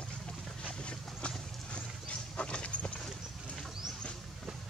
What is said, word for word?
(no speech)